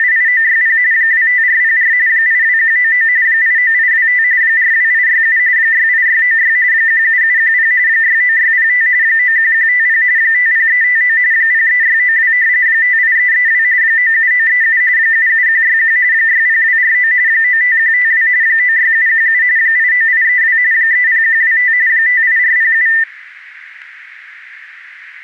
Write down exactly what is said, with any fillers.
(no speech)